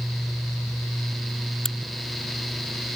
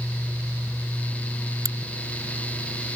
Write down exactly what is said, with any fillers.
(no speech)